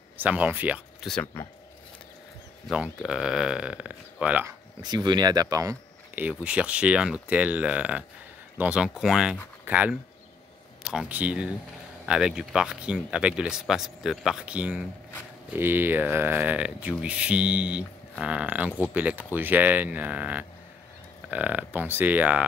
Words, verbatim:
Ça me rend fier, tout simplement. Donc, euh, voilà. Donc, si vous venez à Dapaon et vous cherchez un hôtel euh, dans un coin calme, tranquille, avec du parking, avec de l'espace de parking et euh, du wifi, un, un groupe électrogène, euh, euh, pensez à